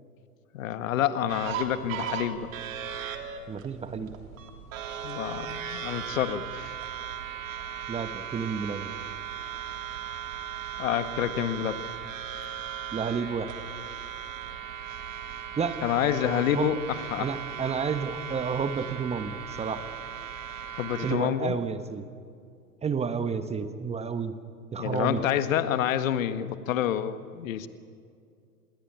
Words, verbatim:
آه لا انا هجيب لك من بحليب بقى. مفيش بحليب. انا متصرف. لا كريم بلاد. اه كريم بلاد. لا هليب واحد. لا انا عايز هليبو. انا انا عايز هوبا تيتو مامبو الصراحه. هوبا تيتو مامبو قوي يا سيدي. حلوه قوي يا سيدي، حلوه قوي. يعني لو انت عايز ده انا عايزهم يبطلوا يس